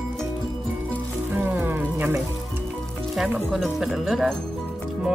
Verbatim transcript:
Mmm, yummy. Okay, I'm gonna put a little